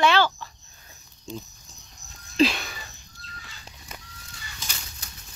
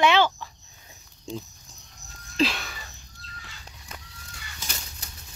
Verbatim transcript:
แล้ว